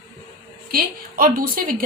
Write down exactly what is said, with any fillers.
के और दूसरे